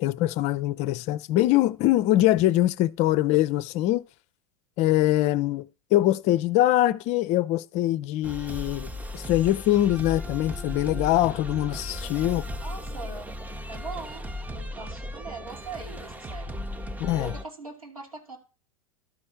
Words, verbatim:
tem uns personagens interessantes, bem de um, o dia a dia de um escritório mesmo, assim. É, eu gostei de Dark, eu gostei de Stranger Things, né? Também que foi bem legal, todo mundo assistiu. Nossa, é bom. Tá super bem, gostei dessa série. É. Eu tô pra saber o que tem embaixo da cama.